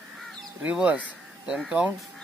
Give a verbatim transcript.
reverse, ten count.